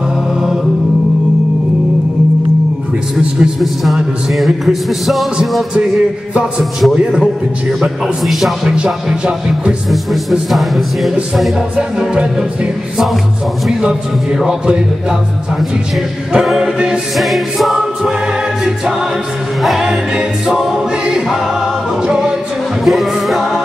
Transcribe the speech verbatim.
Christmas, Christmas time is here, and Christmas songs you love to hear. Thoughts of joy and hope and cheer, but mostly shopping, shopping, shopping. Christmas, Christmas time is here, the sleigh bells and the red nose deer. Songs and songs we love to hear, all played a thousand times each year. Heard this same song twenty times, and it's only Halloween. Joy to the world.